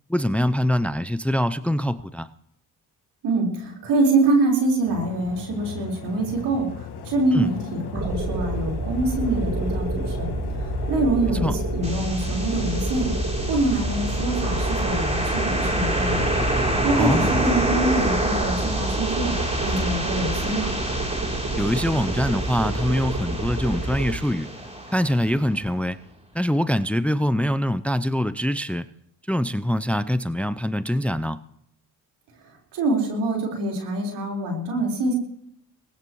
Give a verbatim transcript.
会怎么样判断哪一些资料是更靠谱的？嗯，可以先看看信息来源是不是权威机构、知名媒嗯，体，或者说啊有公信力的宗教组织。内容有没错。引用权威的文献，不同来源的说法是否一致也是很重要的。如果只好，是个人观点或者自发自传，那就得多留心了。有一些网站的话，他们用很多的这种专业术语，看起来也很权威，但是我感觉背后没有那种大机构的支持。这种情况下，该怎么样判断真假呢？这种时候就可以查一查网站的信息。